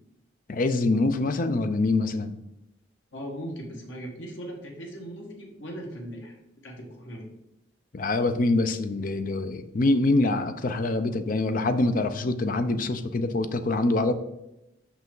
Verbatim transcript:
عز المنوفي مثلا ولا مين مثلا؟ اه ممكن، بس ما عجبتنيش ولا بتاعت عز المنوفي ولا الفلاح بتاعت الكحراوي. عجبك مين بس اللي اللي- مين مين اللي اكتر حاجه عجبتك يعني، ولا حد ما تعرفش كنت معدي بصوصه كده فقلت اكل عنده عجب؟